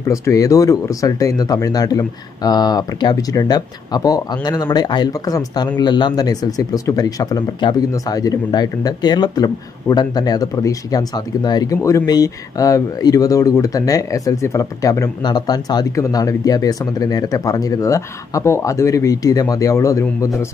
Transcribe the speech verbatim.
Plus two ഏതോ ഒരു result ഇന്ന് തമിഴ്നാട്ടിലും പ്രഖ്യാപിച്ചിട്ടുണ്ട്. അപ്പോൾ അങ്ങനെ നമ്മുടെ അയൽപക്ക സംസ്ഥാനങ്ങളിലെല്ലാം തന്നെ S L C plus two പരീക്ഷാഫലം പ്രഖ്യാപിക്കുന്ന സാഹചര്യം ഉണ്ടായിട്ടുണ്ട്. കേരളത്തിലും ഉടൻ തന്നെ അത് പ്രതീക്ഷിക്കാൻ സാധിക്കുന്നതായിരിക്കും. ഒരു മെയ് ഇരുപതോടുകൂടി തന്നെ എസ് എൽ സി ഫലപ്രഖ്യാപനം നടത്താൻ സാധിക്കുമെന്നാണ് വിദ്യാഭ്യാസ മന്ത്രി നേരത്തെ പറഞ്ഞിരുന്നത്. അപ്പോൾ അതുവരെ വെയിറ്റ് ചെയ്തേ മതിയാവുള്ളൂ. അതിനു മുമ്പ്